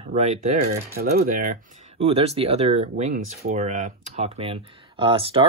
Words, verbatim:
right there. Hello there. Ooh, there's the other wings for uh, Hawkman. Uh, Star